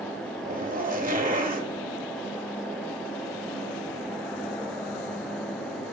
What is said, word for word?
(no speech)